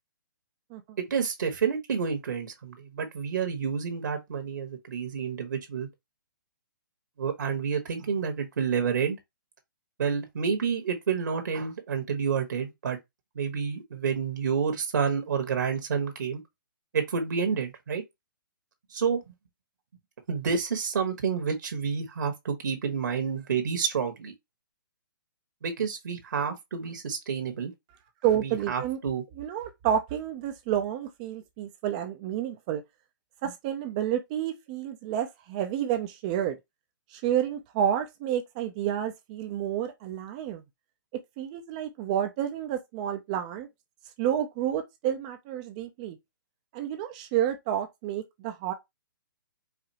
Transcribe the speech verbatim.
Mhm. It is definitely going to end someday, but we are using that money as a crazy individual, w- and we are thinking that it will never end. Well, maybe it will not end until you are dead, but maybe when your son or grandson came, it would be ended, right? So, this is something which we have to keep in mind very strongly, because we have to be sustainable. We Totally. have And to, you know, talking this long feels peaceful and meaningful. Sustainability feels less heavy when shared. Sharing thoughts makes ideas feel more alive. It feels like watering a small plant. Slow growth still matters deeply. And you know, shared talks make the heart